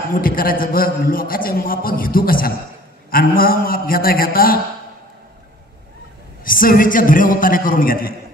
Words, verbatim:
मोठे करायचं बघ लोकांचे माप घेतो कशाला आणि मग माप घेता घेता सव्वीसच्या धुऱ्या होताने करून घेतल्या.